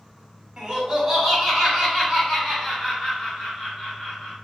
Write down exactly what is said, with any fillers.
(no speech)